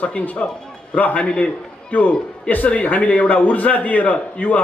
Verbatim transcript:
सकिन्छ र हामीले त्यो यसरी हामीले एउटा ऊर्जा दिएर युवा